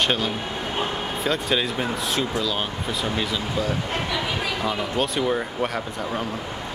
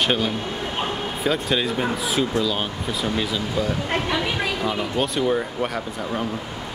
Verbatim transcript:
Chilling. I feel like today's been super long for some reason, but I don't know. We'll see where what happens at Roma.